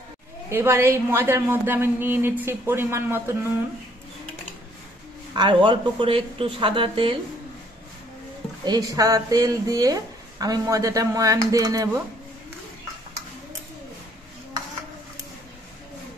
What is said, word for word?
এবার এই ময়দার মধ্যে আমি নিয়ে নিচ্ছি পরিমাণ মতো নুন আর অল্প করে একটু সাদা তেল। এই সাদা তেল দিয়ে আমি ময়দাটা ময়ান দিয়ে নেব।